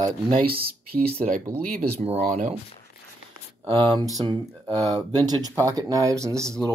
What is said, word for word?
A nice piece that I believe is Murano. Um, some uh, vintage pocket knives, and this is a little